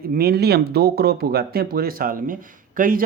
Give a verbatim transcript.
Mainly हम दो crop उगाते हैं पूरे साल में। कई